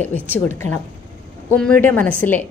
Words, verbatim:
വെച്ചു കൊടുക്കണം. ഉമ്മയുടെ മനസ്സിലെ